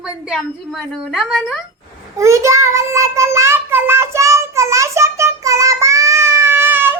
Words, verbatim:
बनते आमची मनू ना मनू. व्हिडिओ आवडला तर लाईक करा, शेअर करा, सबस्क्राइब करा. बाय.